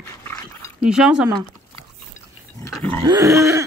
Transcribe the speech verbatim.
你笑什么？